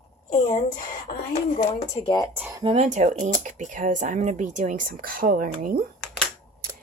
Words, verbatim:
And I am going to get Memento ink because I'm going to be doing some coloring.